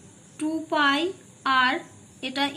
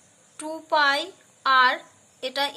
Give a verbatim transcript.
two পাই আর এটা